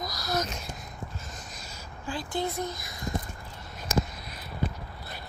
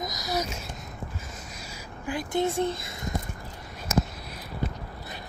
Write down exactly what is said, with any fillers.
Walk. Right, Daisy?